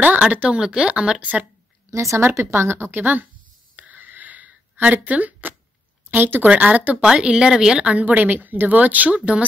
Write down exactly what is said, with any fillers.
அடுத்தவங்களுக்கு அமர் சமர்ப்பிப்பாங்க. ஓகேவா? அடுத்து ஐத்து குறள், அறத்துப்பால் இல்லறவியல் அன்புடைமை. தி வர்ச்சு டொமஸ்டிக்